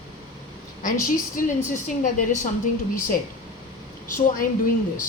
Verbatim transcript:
And she's still insisting that there is something to be said. So I am doing this.